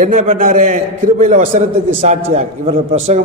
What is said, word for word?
என்ன பண்ணாரு? கிருபையில வசனத்துக்கு சாட்சியாக இவர்கள் பிரசங்கம்